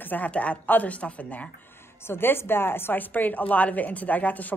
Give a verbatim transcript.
because I have to add other stuff in there. So this bag, so I sprayed a lot of it into the, I got this from